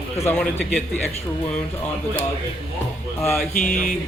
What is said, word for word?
because I wanted to get the extra wound on the dog. Uh, he